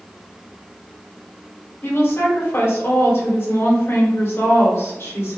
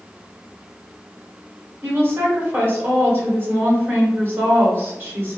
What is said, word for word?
"You will sacrifice all to his long-framed resolves," she